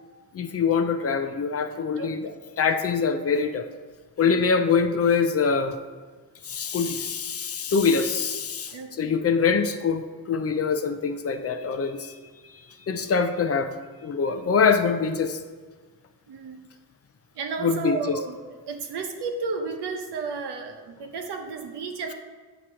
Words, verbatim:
if you want to travel, you have to only taxis are very tough. Only way of going through is uh, scooties, two wheelers. Yeah. So you can rent scoot two wheelers and things like that, or it's it's tough to have in Goa. Goa has good beaches, Mm. And good beaches. also, it's risky too because uh, because of this beach